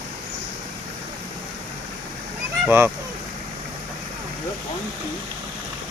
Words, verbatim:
Wow.